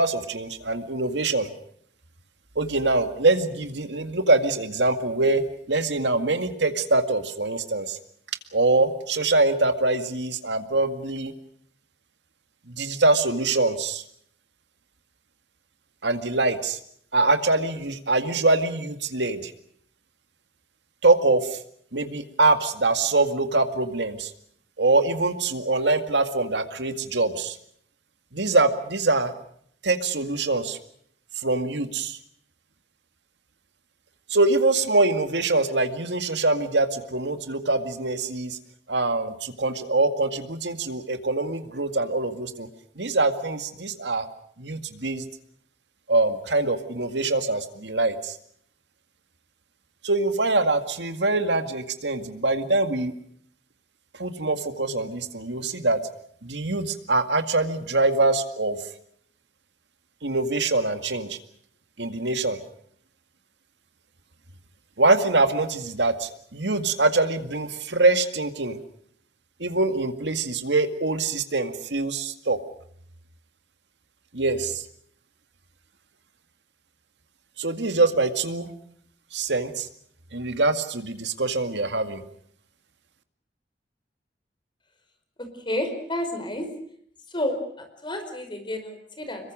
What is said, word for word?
of change and innovation. Okay, now let's give the, look at this example where, let's say now many tech startups, for instance, or social enterprises and probably digital solutions and the likes are actually are usually youth-led. Talk of maybe apps that solve local problems, or even to online platform that creates jobs. These are these are tech solutions from youth. So even small innovations like using social media to promote local businesses, um, to contri- or contributing to economic growth and all of those things. These are things. These are youth-based um, kind of innovations and delights. So you find out that to a very large extent, by the time we put more focus on this thing, you'll see that the youth are actually drivers of innovation and change in the nation. One thing I've noticed is that youth actually bring fresh thinking, even in places where old system feels stuck. Yes. So this is just my two cents in regards to the discussion we are having. Okay, that's nice. So, uh, to add to it again, I would say that